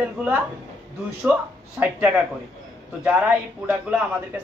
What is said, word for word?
সেলগুলা দুইশো ষাট টাকা করে। তো যারা এই প্রোডাক্টগুলো আমাদের কাছে